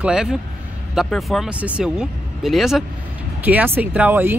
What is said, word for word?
Clevio, da Performance C C U, beleza? Que é a central aí